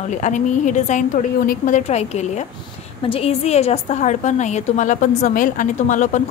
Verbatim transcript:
आणि मी ही डिझाईन थोडी युनिकमध्ये ट्राय केली आहे, म्हणजे इझी आहे, जास्त हार्ड पण नाही आहे, तुम्हाला पण जमेल आणि तुम्हाला पण